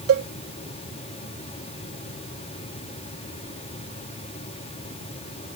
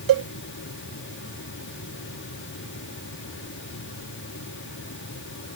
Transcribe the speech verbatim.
(no speech)